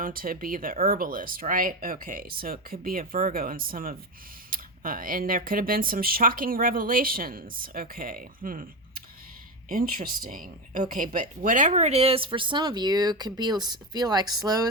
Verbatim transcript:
to be the herbalist, right? Okay, so it could be a Virgo and some of, uh, and there could have been some shocking revelations. Okay, hmm. Interesting. Okay, but whatever it is, for some of you, could be feel like slow